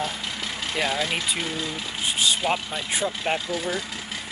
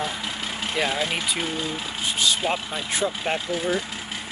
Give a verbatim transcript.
Uh, yeah, I need to swap my truck back over